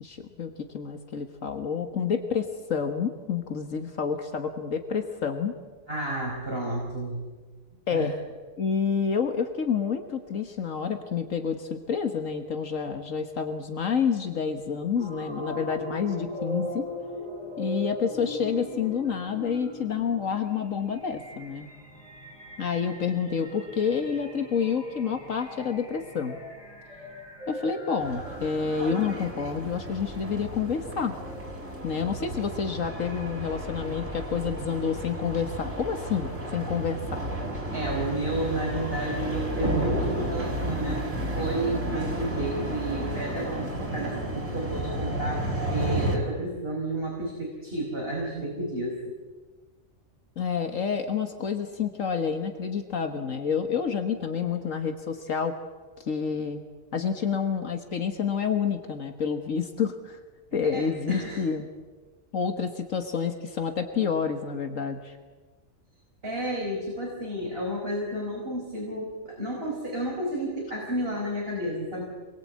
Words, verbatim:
Deixa eu ver o que que mais que ele falou. Com depressão, inclusive falou que estava com depressão. Ah, pronto. É, e eu, eu fiquei muito triste na hora, porque me pegou de surpresa, né? Então já, já estávamos mais de dez anos, né? Na verdade, mais de quinze. E a pessoa chega assim do nada e te dá um, larga uma bomba dessa, né? Aí eu perguntei o porquê e ele atribuiu que a maior parte era depressão. Eu falei, bom, é, eu não concordo, eu acho que a gente deveria conversar, né? Eu não sei se você já teve um relacionamento que a coisa desandou sem conversar. Como assim, sem conversar? É, o meu, na verdade, eu tenho um relacionamento que foi respeito e foi até bom focar nessa que eu vou te contar, porque eu tô precisando de uma perspectiva a respeito disso. É, é umas coisas assim que, olha, é inacreditável, né? Eu, eu já vi também muito na rede social que a gente não, a experiência não é única, né? Pelo visto, é, existe outras situações que são até piores, na verdade. É, e tipo assim, é uma coisa que eu não consigo, não consigo, eu não consigo assimilar na minha cabeça, sabe?